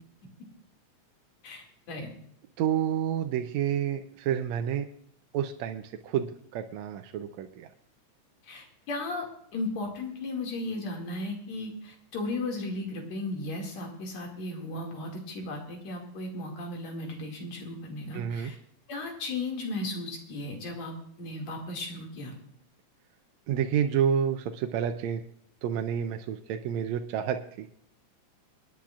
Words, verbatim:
Right. तो देखिए फिर मैंने उस टाइम से खुद करना शुरू कर दिया। क्या इम्पोर्टेंटली मुझे ये जानना है कि story was really gripping, yes आपके साथ ये हुआ, बहुत अच्छी बात है कि आपको एक मौका मिला मेडिटेशन शुरू करने का। हुँ, हुँ। क्या चेंज महसूस किए जब आपने वापस शुरू किया? देखिए जो सबसे पहला चेंज तो मैंने ये महसूस किया कि मेरी जो चाहत थी